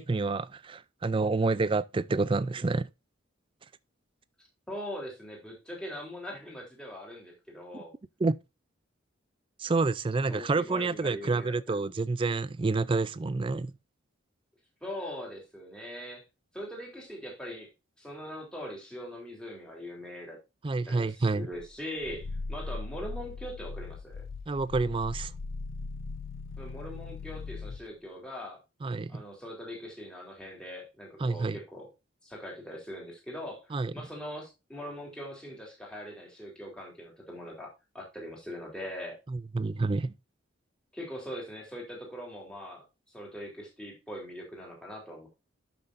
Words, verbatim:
には、あの、思い出があってってことなんですね。そうですね、ぶっちゃけなんもない街ではあるんですけど、そうですよね。なんかカリフォルニアとかに比べると全然田舎ですもんね。そうですね。ソルトレイクシティってやっぱり、その名の通り塩の湖は有名だっはいたりはいはい。するし、まあ、あとはモルモン教ってわかります？あ、わかります。そのモルモン教っていうその宗教が、はい。あの、ソルトレイクシティのあの辺で、なんかこう、はいはい。結構栄えてたりするんですけど、まあ、はい。そのモルモン教の信者しか入れない宗教関係の建物があったりもするので、はいはいはい。結構そうですね、そういったところもまあ、ソルトレイクシティっぽい魅力なのかなと思